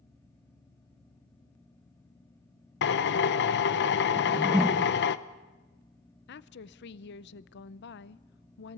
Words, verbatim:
After three years had gone by, one